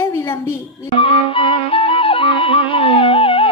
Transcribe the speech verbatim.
விளம்பி